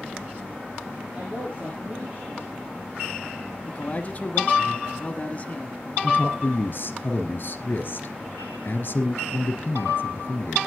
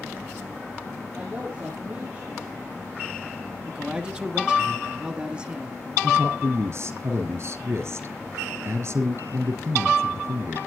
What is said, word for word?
Coadjutor rectum held out his hand. He taught the use, other use, wrist, absolute independence of the finger.